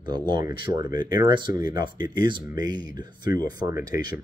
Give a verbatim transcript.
the long and short of it. Interestingly enough, it is made through a fermentation